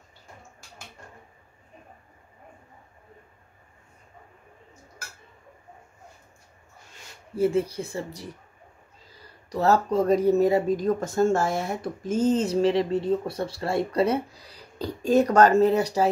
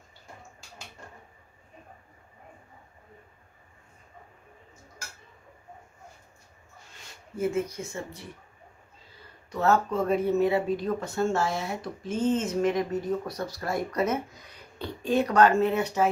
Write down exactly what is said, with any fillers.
ये देखिए सब्जी। तो आपको अगर ये मेरा वीडियो पसंद आया है तो प्लीज़ मेरे वीडियो को सब्सक्राइब करें। एक बार मेरे स्टाइल